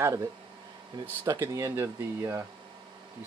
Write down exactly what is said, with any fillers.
out of it, and it's stuck in the end of the uh,